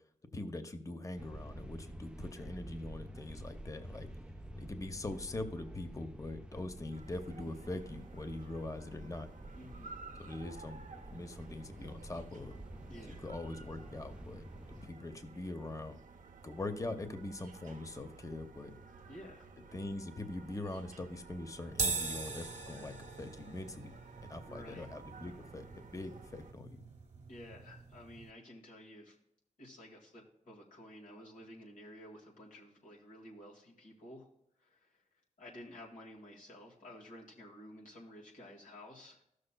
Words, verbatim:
the people that you do hang around and what you do put your energy on and things like that. Like, it can be so simple to people, but those things definitely do affect you, whether you realize it or not. So there is some, there's some things to be on top of. Yeah. You could always work out, but the people that you be around could work out. That could be some form of self-care, but yeah, the things, the people you be around and stuff you spend your certain energy on, that's what's gonna like affect you mentally. And I feel like right. that'll have a big effect, a big effect on you. Yeah, I mean, I can tell you, if it's like a flip of a coin. I was living in an area with a bunch of like really wealthy people. I didn't have money myself. I was renting a room in some rich guy's house.